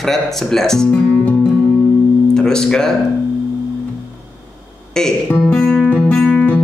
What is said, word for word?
fret sebelas. Terus ke E.